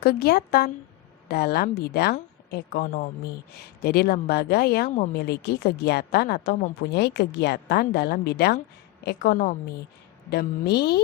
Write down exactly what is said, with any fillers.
kegiatan dalam bidang ekonomi. Jadi lembaga yang memiliki kegiatan atau mempunyai kegiatan dalam bidang ekonomi demi